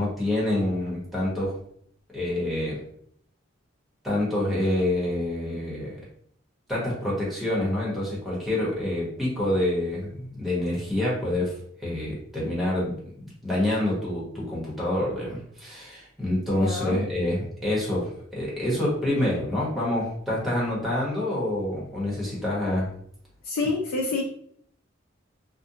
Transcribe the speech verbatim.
no tienen tantos, eh, tantos, eh, tantas protecciones, ¿no? Entonces cualquier eh, pico de, de energía puede eh, terminar dañando tu, tu computador, ¿ve? Entonces, Ya. eh, eso, eh, eso es primero, ¿no? Vamos, ¿estás estás anotando o, o necesitas... Sí, sí, sí.